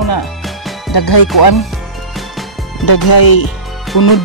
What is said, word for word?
na daghay kuan, daghay punod